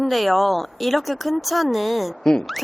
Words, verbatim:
근데요, 이렇게 큰 차는 음.